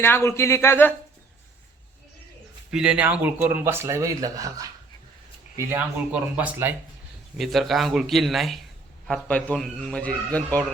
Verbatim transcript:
आंघोळ केली का ग? पिल्याने आंघोळ करून बसलाय, बघितलं का? पिल्या आंघोळ करून बसलाय. मी तर का आंघोळ केली नाही. हातपाय तोंड म्हणजे गन पावडर